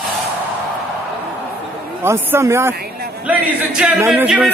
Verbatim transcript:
Awesome, yeah. Ladies and gentlemen,